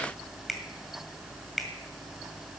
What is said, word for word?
(no speech)